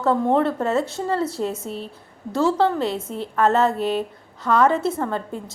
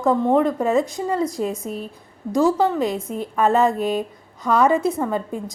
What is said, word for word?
ఒక మూడు ప్రదక్షిణలు చేసి ధూపం వేసి అలాగే హారతి సమర్పించాలి.